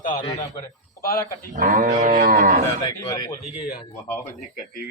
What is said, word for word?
ਧਾਰ ਨਾ ਕਰੇ ਬਾਲਾ ਕੱਟੀ ਭੁੱਲੀ ਗਏ ਯਾਰ ਵਾਹ ਜੀ ਕੱਟੀ